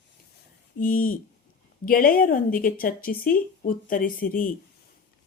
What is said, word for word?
ಈ ಗೆಳೆಯರೊಂದಿಗೆ ಚರ್ಚಿಸಿ ಉತ್ತರಿಸಿರಿ.